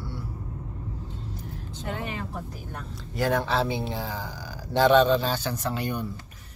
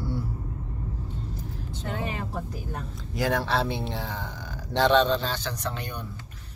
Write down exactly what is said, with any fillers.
Hmm. So, so konti lang. Yan ang aming uh, nararanasan sa ngayon.